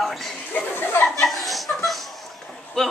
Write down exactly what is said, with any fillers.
out.